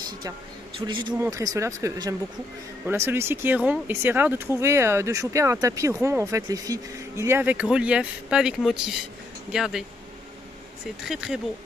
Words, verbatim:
chic. Hein. Je voulais juste vous montrer cela parce que j'aime beaucoup. On a celui-ci qui est rond et c'est rare de trouver, euh, de choper un tapis rond en fait les filles. Il est avec relief, pas avec motif. Regardez, c'est très très beau.